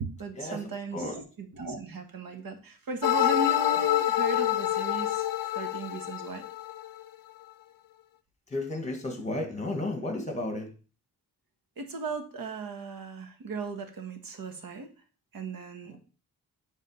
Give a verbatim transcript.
but Yes, of sometimes course. it doesn't happen like that. For example, have you heard of the series thirteen Reasons Why? thirteen Reasons Why? No, no. What is about it? It's about a girl that commits suicide, and then